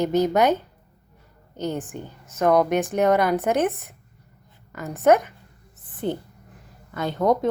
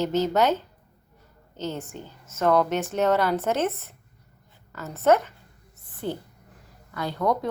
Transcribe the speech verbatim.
A B by A C. So obviously our answer is answer C. I hope you